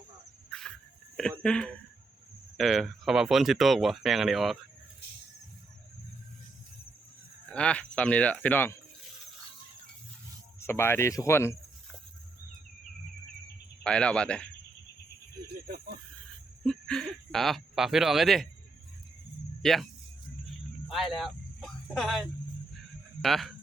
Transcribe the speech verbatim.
เออเขาว่าฝนสิตกบ่แม่งอันนี้ออกอ่ะซ้ำนี้แหละพี่น้องสบายดีทุกคนไปแล้วบัดเนี่ยเอาฝากพี่น้องเลยดิเยี่ยมไปแล้วฮะ